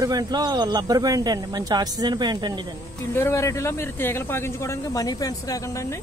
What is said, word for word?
Paint లో rubber paint అండి, మంచి ఆక్సిజన్ పెయింట్ అండి. ఇదండి ఇండోర్ వెరైటీలో మీరు తీగలు పాకించుకోవడానికి మనీ పెయింట్స్ కాకుండా అండి